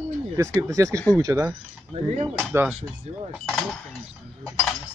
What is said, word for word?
Ты, ты себе скидку получишь, да? Налево? Да. Ты что, издеваешься? Ну, конечно.